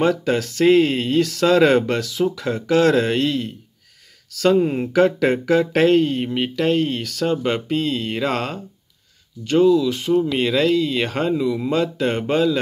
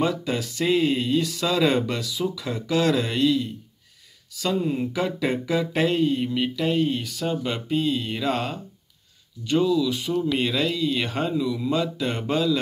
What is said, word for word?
मत से सर्व सुख करई, संकट कटई मिटई सब पीरा, जो सुमिरई हनुमत बल